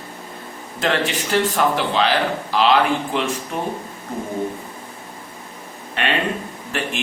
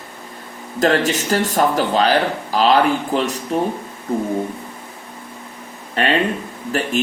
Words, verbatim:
the resistance of the wire R equals to two ohm and the